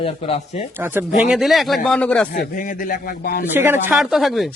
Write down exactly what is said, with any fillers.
করে আসছে। আচ্ছা, ভেঙে দিলে এক লাখ বাউন্ন করে আসছে। ভেঙে দিলে এক লাখ বাউন্ন, সেখানে ছাড় তো থাকবে।